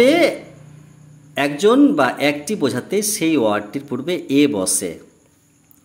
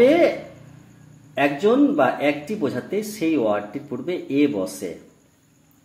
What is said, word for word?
একজন বা একটি বোঝাতে সেই ওয়ার্ডটির পূর্বে এ বসে।